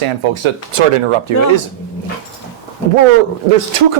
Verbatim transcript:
understand, folks, to, sorry to interrupt you, no. is we're, there's two